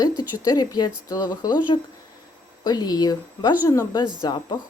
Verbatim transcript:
чотири-п'ять столових ложок олії, бажано без запаху.